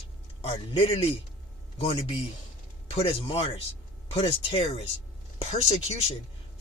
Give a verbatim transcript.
are literally going to be put as martyrs, put as terrorists, persecution